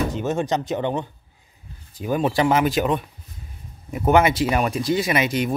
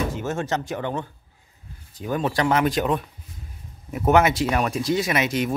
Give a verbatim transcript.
chỉ với hơn trăm triệu đồng thôi, chỉ với một trăm ba mươi triệu thôi. Nếu cô bác anh chị nào mà thiện chí chiếc xe này thì vui